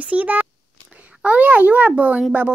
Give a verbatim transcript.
See that? Oh yeah, you are blowing bubbles.